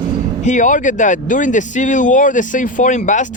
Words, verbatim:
He argued that during the Civil War, the same foreign bastard